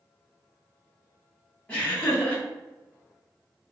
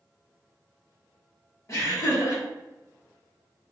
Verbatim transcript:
(no speech)